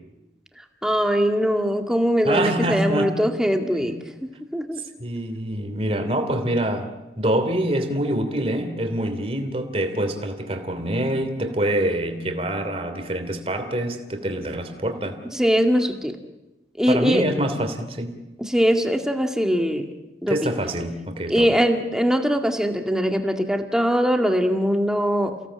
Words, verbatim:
Ay, no, cómo me duele que se haya muerto Hedwig. Sí, mira, no, pues mira, Dobby es muy útil, ¿eh? Es muy lindo, te puedes platicar con él, te puede llevar a diferentes partes, te teletransporta. Sí, es más útil. Y, Para mí es más y fácil, sí. sí, es, está fácil, Está Dobby. fácil, ok, Y Dobby. en, en otra ocasión te tendré que platicar todo lo del mundo